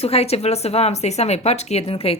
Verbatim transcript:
Słuchajcie, wylosowałam z tej samej paczki jedynkę i